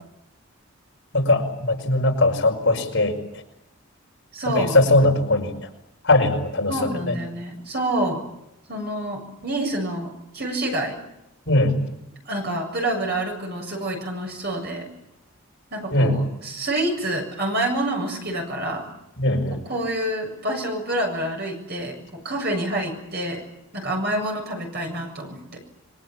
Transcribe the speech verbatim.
なんか街の中を散歩して、なんか良さそそうなとこに入るのも楽う、しそうだよね。そうなんだよね。そう、その、ニースの旧市街、うん。なんかブラブラ歩くのすごい楽しそうで、なんかこう、うん。スイーツ、甘いものも好きだから、うん。こう、こういう場所をブラブラ歩いて、こうカフェに入って、なんか甘いもの食べたいなと思って。